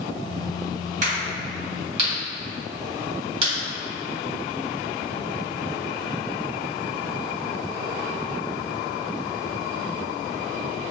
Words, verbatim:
(no speech)